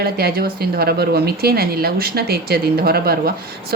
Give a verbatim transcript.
ತ್ಯಾಜ್ಯ ವಸ್ತುವಿಂದ ಹೊರಬರುವ ಮಿಥೇನ್ ಅನಿಲ ಉಷ್ಣತೆ ಹೆಚ್ಚದಿಂದ ಹೊರಬರುವ